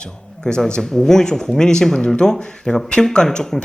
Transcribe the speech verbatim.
그래서 이제 모공이 좀 고민이신 분들도 내가 피부관을 조금